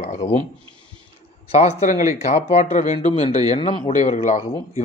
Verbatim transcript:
ஆகவும் சாஸ்திரங்களை காப்பாற்ற வேண்டும் என்ற எண்ணம் உடையவர்களாகவும்